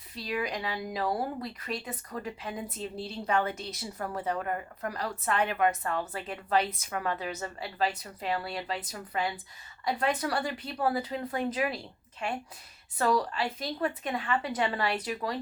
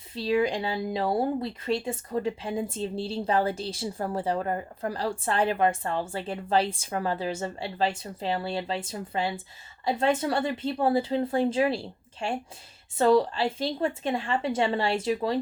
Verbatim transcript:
fear and unknown, we create this codependency of needing validation from without our from outside of ourselves, like advice from others, advice from family, advice from friends, advice from other people on the twin flame journey. Okay, so I think what's going to happen, Gemini, is you're going